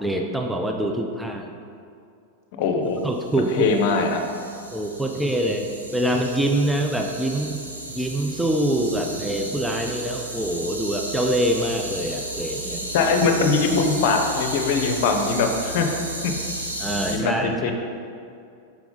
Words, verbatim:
เรทต้องบอกว่าดูทุกภาคโอ้ทุกเท่มากนะโอ้โคตรเท่เลยเวลามันยิ้มนะแบบยิ้มยิ้มสู้กับไอ้ผู้ร้ายนี่นะโอ้โหดูแบบเจ้าเล่ห์มากเลยอ่ะเรทเนี่ยใช่มันมันยิ้มมุมปากยิ้มเป็นยิ้มฝั่งนี้แบบเออใช่